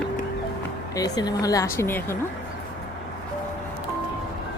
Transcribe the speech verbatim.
এই সিনেমা হলে আসিনি এখনো।